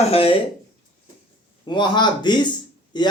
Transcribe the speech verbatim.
है वहाँ विष